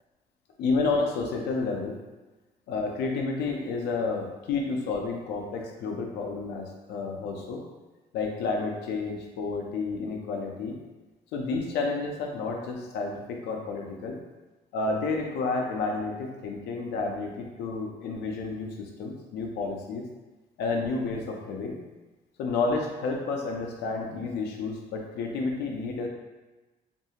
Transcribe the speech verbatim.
Even on a societal level, uh, creativity is a key to solving complex global problems as uh, also like climate change, poverty, inequality. So these challenges are not just scientific or political. Uh, they require imaginative thinking, the ability to envision new systems, new policies, and new ways of living. So knowledge help us understand these issues, but creativity lead us